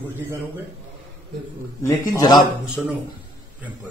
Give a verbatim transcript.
कुछ नहीं करोगे, लेकिन जनाब सुनो